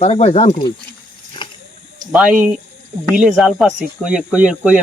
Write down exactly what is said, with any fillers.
তারেক ভাই জান কই ভাই বিলে জাল পাচ্ছি কই কই কই